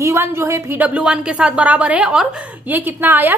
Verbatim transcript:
E one जो है P W one के साथ बराबर है और ये कितना आया